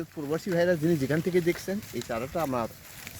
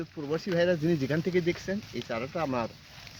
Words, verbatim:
প্রবাসী ভাইরা যিনি যেখান থেকে দেখছেন এই চারাটা আমার